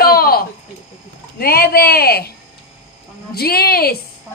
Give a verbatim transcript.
ocho, nueve, diez.